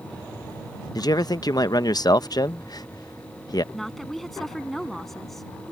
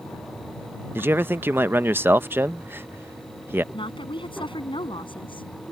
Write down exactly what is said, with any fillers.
Did you ever think you might run yourself, Jen? Yeah. Not that we had suffered no losses.